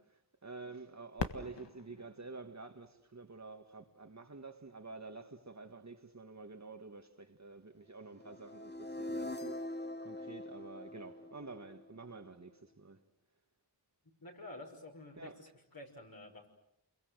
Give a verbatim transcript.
Ähm, auch weil ich jetzt irgendwie gerade selber im Garten was zu tun habe oder auch hab, hab machen lassen. Aber da lass uns doch einfach nächstes Mal nochmal genauer drüber sprechen. Da würde mich auch noch ein paar Sachen interessieren dazu, konkret. Aber genau, machen wir rein. Machen wir einfach nächstes Mal. Na klar, lass uns auch ein Ja, nächstes Gespräch dann äh, machen.